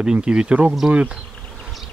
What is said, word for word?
Слабенький ветерок дует,